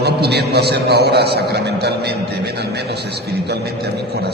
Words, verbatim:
No pudiendo hacerlo ahora sacramentalmente, ven al menos espiritualmente a mi corazón.